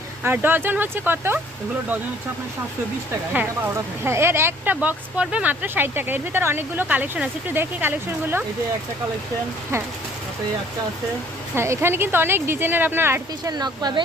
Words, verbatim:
আর dozen হচ্ছে কত? এগুলো ডজন হচ্ছে আপনার সাতশো বিশ টাকা। হ্যাঁ, এর একটা বক্স পড়বে মাত্র ষাট টাকা। এর ভিতরে অনেকগুলো কালেকশন আছে, একটু দেখি কালেকশনগুলো। এই যে একটা কালেকশন, হ্যাঁ, তারপরে একটা আছে। হ্যাঁ, এখানে কিন্তু অনেক ডিজাইনের আপনার আর্টিফিশিয়াল নখ পাবেন।